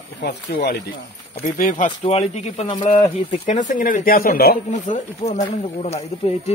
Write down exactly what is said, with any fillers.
First quality. അപ്പൊ ഇപ്പൊ ഈ ഫസ്റ്റ് ക്വാളിറ്റിക്ക് ഇപ്പൊ നമ്മള് ഈ തിക്നെസ് ഇങ്ങനെ വ്യത്യാസമുണ്ടോ? തിക്നെസ് ഇപ്പൊ കൂടുതലാണ്. ഇതിപ്പോ